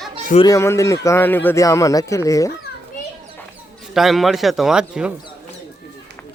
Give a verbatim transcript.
સૂર્ય મંદિરની કહાની બધી આમાં લખેલી છે. ટાઈમ મળશે તો વાંચજો.